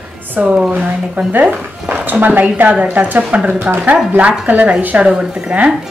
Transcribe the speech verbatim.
So நான் இன்னைக்கு வந்து சும்மா லைட்டாக அதை டச் அப் பண்ணுறதுக்காக பிளாக் கலர் ஐ ஷேடோ எடுத்துக்கிறேன்.